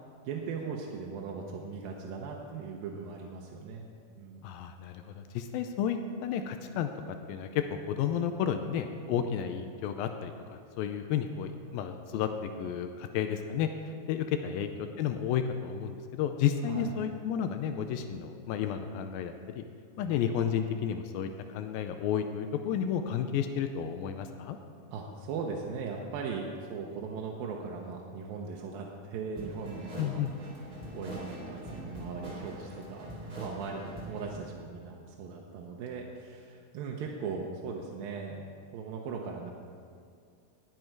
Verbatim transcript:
減点方式で物事を見がちだなっていう部分はありますよね。ああ、なるほど。実際そういったね、価値観とかっていうのは結構子供の頃にね、大きな影響があったりとか、そういうふうにこう、まあ、育っていく過程ですかね。で、受けた影響っていうのも多いかと思うんですけど、実際にそういったものがね、ご自身の、まあ、今の考えだったり、まあね、日本人的にもそういった考えが多いというところにも関係していると思いますか？あ、そうですね。やっぱりそう子供の頃から、まあ、日本で育って日本のうんうん。親の周りの教師とか、まあ、周りの友達たちもみんなそうだったので、うん、結構そうですね。子供の頃から